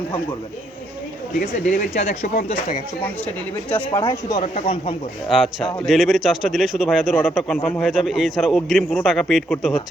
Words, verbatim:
Confirm করবেন, ঠিক আছে? ডেলিভারি চার্জ একশো পঞ্চাশ টাকা, একশো পঞ্চাশ টাকা ডেলিভারি চার্জ পাঠায়, শুধু অর্ডারটা কনফার্ম করবে। আচ্ছা, ডেলিভারি চার্জটা দিলে শুধু ভাইয়াদের অর্ডারটা কনফার্ম হয়ে যাবে, এছাড়া অগ্রিম কোনো টাকা পেড করতে হচ্ছে